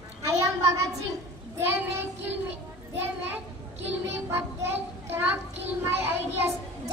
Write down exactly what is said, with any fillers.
I am Bhagat Singh. They may kill me, they may kill me, but they cannot kill my ideas.